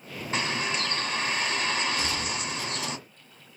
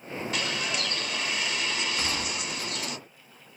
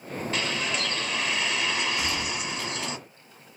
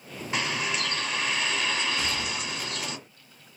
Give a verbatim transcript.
(no speech)